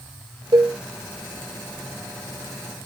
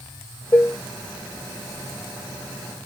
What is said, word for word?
(no speech)